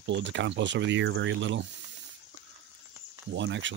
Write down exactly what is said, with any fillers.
Loads of compost over the year, very little. One actually.